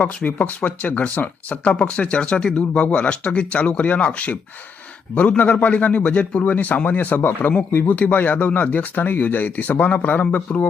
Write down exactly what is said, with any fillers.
પક્ષ વિપક્ષ વચ્ચે ઘર્ષણ, સત્તા પક્ષે ચર્ચાથી દૂર ભાગવા રાષ્ટ્રગીત ચાલુ કર્યાનો આક્ષેપ. ભરૂચ નગરપાલિકાની બજેટ પૂર્વેની સામાન્ય સભા પ્રમુખ વિભૂતિબા યાદવના અધ્યક્ષસ્થાને યોજાઈ હતી. સભાના પ્રારંભે પૂર્વ